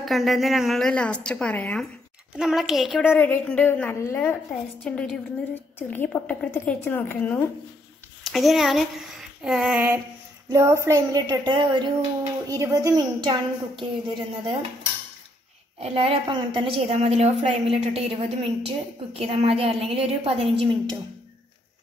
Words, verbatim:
കണ്ടെന്ന് ഞങ്ങൾ ലാസ്റ്റ് പറയാം. അപ്പം നമ്മളെ കേക്ക് ഇവിടെ റെഡി ആയിട്ടുണ്ട്. നല്ല ടേസ്റ്റ് ഉണ്ട്. ഒരു ഇവിടുന്ന് ഒരു ചെറിയ പൊട്ടക്കെടുത്ത് കഴിച്ച് നോക്കുന്നു. ഇത് ഞാൻ ലോ ഫ്ലെയിമിലിട്ടിട്ട് ഒരു ഇരുപത് മിനിറ്റാണ് കുക്ക് ചെയ്തിരുന്നത്. എല്ലാവരും അപ്പം അങ്ങനെ തന്നെ ചെയ്താൽ മതി. ലോ ഫ്ലെയിമിലിട്ടിട്ട് ഇരുപത് മിനിറ്റ് കുക്ക് ചെയ്താൽ മതി, അല്ലെങ്കിൽ ഒരു പതിനഞ്ച് മിനിറ്റോ.